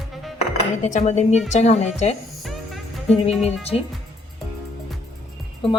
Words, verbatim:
आणि त्याच्यामध्ये मिरच्या घालायच्या आहेत, हिरवी मिरची.